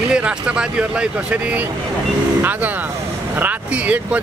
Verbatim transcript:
राष्ट्रवादीहरूलाई जसरी आज राति एक बजे